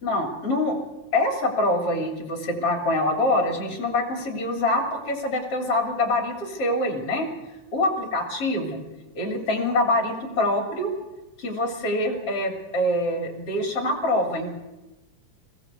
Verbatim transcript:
Não, no, essa prova aí que você tá com ela agora, a gente não vai conseguir usar porque você deve ter usado o gabarito seu aí, né? O aplicativo, ele tem um gabarito próprio que você é, é, deixa na prova, hein?